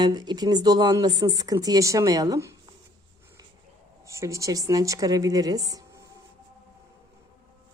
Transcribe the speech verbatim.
İpimiz dolanmasın, sıkıntı yaşamayalım. Şöyle içerisinden çıkarabiliriz.